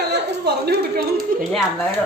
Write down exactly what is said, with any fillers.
പിന്നെ അമ്മയോട്